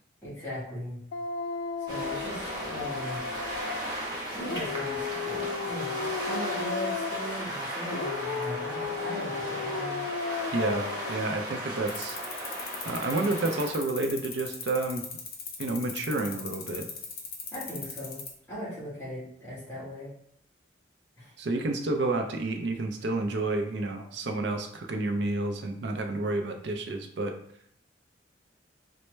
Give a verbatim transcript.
Exactly. So just, um, yeah, yeah, I think that that's. Uh, I wonder if that's also related to just, um, you know, maturing a little bit. I think so. I like to look at it as that way. So you can still go out to eat and you can still enjoy, you know, someone else cooking your meals and not having to worry about dishes, but